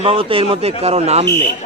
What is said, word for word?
সম্ভবত এর মধ্যে কারো নাম নেই।